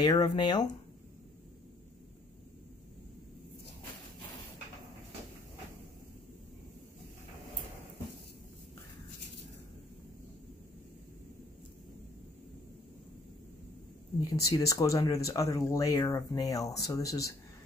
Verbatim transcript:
layer of nail. You can see this goes under this other layer of nail. So this is